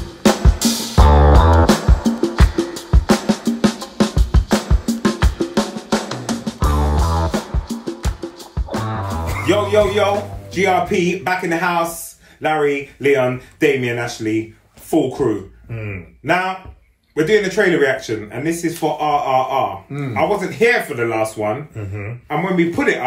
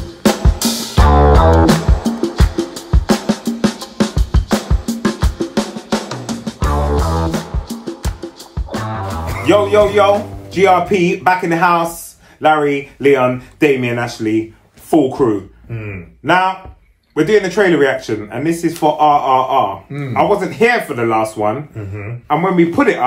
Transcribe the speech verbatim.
Yo, yo, yo, G R P, back in the house. Larry, Leon, Damien, Ashley, full crew. Mm. Now, we're doing a trailer reaction, and this is for R R R. Mm. I wasn't here for the last one, mm-hmm. and when we put it up,